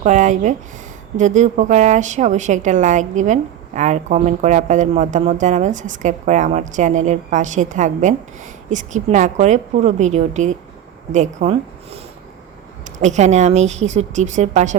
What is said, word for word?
করে আসবে। যদি উপকারে আসে অবশ্যই একটা লাইক দিবেন আর কমেন্ট করে আপনাদের মতামত জানাবেন। সাবস্ক্রাইব করে আমার চ্যানেলের পাশে থাকবেন, স্কিপ না করে পুরো ভিডিওটি দেখুন। এখানে আমি কিছু টিপসের পাশাপাশি